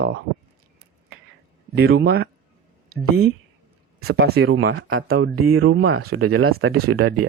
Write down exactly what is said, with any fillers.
Di rumah, di spasi rumah atau di rumah, sudah jelas tadi sudah di